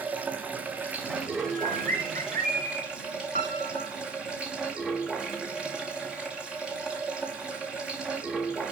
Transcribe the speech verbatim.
(no speech)